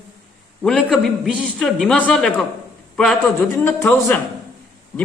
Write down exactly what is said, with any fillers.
উল্লেখ্য বিশিষ্ট ডিমাসা লেখক প্রয়াত যতীন্দ্রনাথ থাউসেন